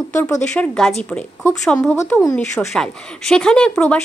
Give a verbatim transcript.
উত্তরপ্রদেশের গাজীপুরে, খুব সম্ভবত উনিশশো সাল। সেখানে এক প্রবাসী